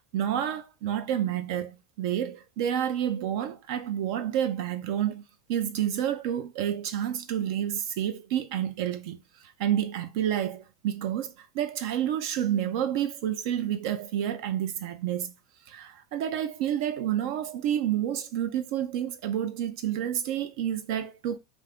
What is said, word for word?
nor not a matter where they are a born at what their background is deserved to a chance to live safety and healthy and the happy life because their childhood should never be fulfilled with a fear and the sadness. And that I feel that one of the most beautiful things about the children's day is that to